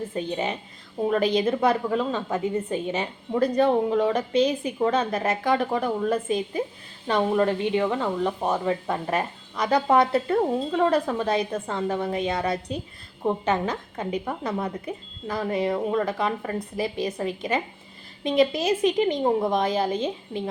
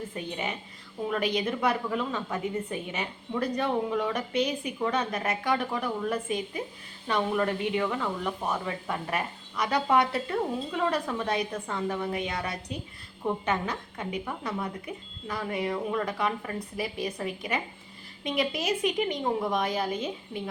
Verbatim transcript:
செய்கிறேன். உங்களோட எதிர்பார்ப்புகளும் நான் பதிவு செய்கிறேன். முடிஞ்சால் உங்களோட பேசி கூட அந்த ரெக்கார்டு கூட உள்ளே சேர்த்து நான் உங்களோட வீடியோவை நான் உள்ளே ஃபார்வேர்ட் பண்ணுறேன். அதை பார்த்துட்டு உங்களோட சமுதாயத்தை சார்ந்தவங்க யாராச்சும் கூப்பிட்டாங்கன்னா கண்டிப்பாக நம்ம அதுக்கு நான் உங்களோட கான்ஃபரன்ஸ்லேயே பேச வைக்கிறேன். நீங்கள் பேசிவிட்டு நீங்கள் உங்கள் வாயாலேயே நீங்கள்